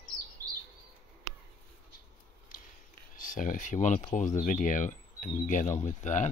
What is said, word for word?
So if you want to pause the video and get on with that.